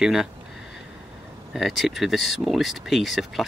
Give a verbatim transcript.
tuna, uh, tipped with the smallest piece of plastic